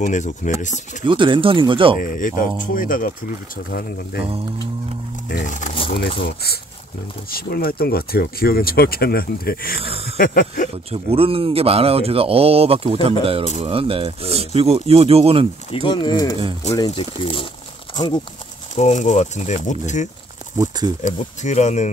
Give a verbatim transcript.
에서 구매를 했습니다. 이것도 랜턴인 거죠? 네, 일단 아. 초에다가 불을 붙여서 하는 건데, 아. 네, 일본에서 십 얼마 했던 것 같아요. 기억은 정확히 안 나는데. 제가 모르는 게 많아요. 네. 제가 어밖에 못합니다, 여러분. 네. 네. 그리고 요 요거는 이거는 네. 원래 이제 그 한국 거인 것 같은데 모트, 네. 모트, 네, 모트라는